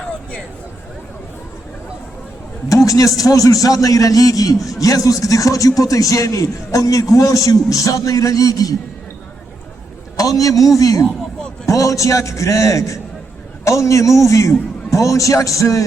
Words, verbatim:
Bóg nie stworzył żadnej religii. Jezus, gdy chodził po tej ziemi, On nie głosił żadnej religii. On nie mówił, bądź jak Grek. On nie mówił, bądź jak Żyd.